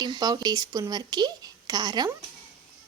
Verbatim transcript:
పావు tea spoon వరకు కారం,